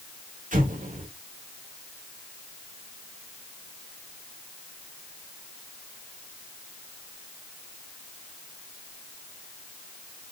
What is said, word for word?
(no speech)